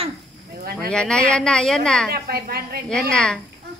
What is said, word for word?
Oh, yan na, yan na, yan na. Yan na.